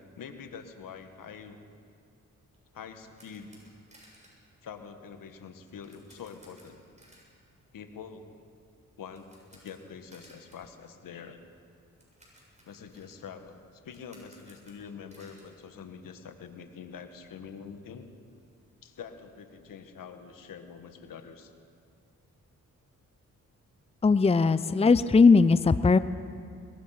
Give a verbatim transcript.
Maybe that's why I, high-speed travel innovations feel so important. People want to get places as fast as their messages travel. Speaking of messages, do you remember when social media started making live streaming one thing? That completely changed how to share moments with others. Oh yes, live streaming is a perfect